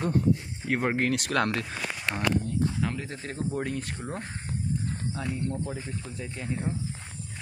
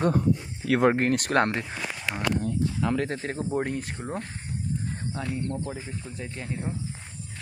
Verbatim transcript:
Evergreen school हाम्रो हाम्रो यतातिरको boarding school हो अनि म पढेको स्कुल चाहिँ त्यहाँनिर हो।